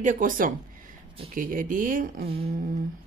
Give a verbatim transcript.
dia kosong. Okey, jadi hmm,